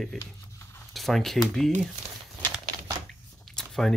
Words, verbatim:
To find K B, find